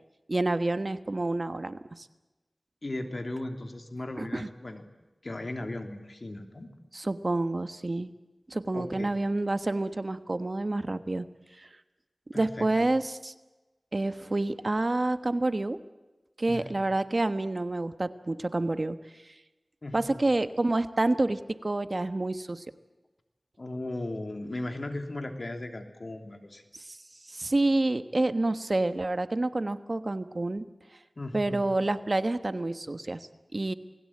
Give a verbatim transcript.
y en avión es como una hora nomás. Y de Perú, entonces tú me recomiendas, bueno, que vaya en avión, me imagino, ¿no? Supongo, sí. Supongo que Ok, en avión va a ser mucho más cómodo y más rápido. perfecto. Después eh, fui a Camboriú, que la Ujú, verdad que a mí no me gusta mucho Camboriú. Pasa ujú. que como es tan turístico, ya es muy sucio. Oh, me imagino que es como las playas de Cancún, algo así. Sí, eh, no sé, la verdad que no conozco Cancún, Ujú. pero las playas están muy sucias y